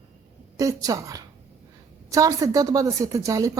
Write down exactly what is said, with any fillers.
ਤੇ ਚਾਰ ਚਾਰ ਸਿੱਧਿਆਂ ਤੋਂ ਬਾਅਦ ਅਸੀਂ ਇੱਥੇ ਜਾਲੀ